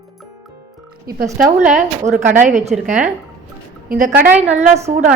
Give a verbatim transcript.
இப்போ ஸ்டவ்வில் ஒரு கடாய் வச்சுருக்கேன். இந்த கடாய் நல்லா சூடான